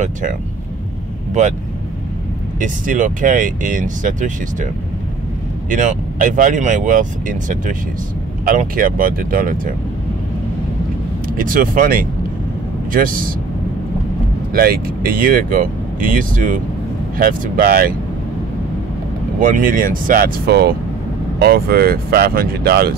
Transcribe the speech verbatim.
term, but it's still okay in Satoshi's term. You know, I value my wealth in Satoshis. I don't care about the dollar term. It's so funny. Just like a year ago, you used to have to buy one million sats for over five hundred dollars.